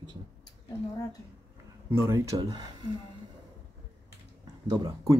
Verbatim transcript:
No raczej. No Rachel. No. Dobra, kuń.